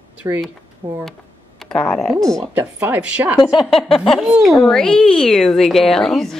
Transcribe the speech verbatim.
three, four. Got it. Ooh, up to five shots. That's crazy, Gail. Crazy.